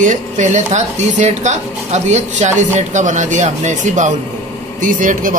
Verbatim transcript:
ये पहले था तीस हेट का, अब ये चालीस हेट का बना दिया हमने इसी बाउल में। तीस हेट के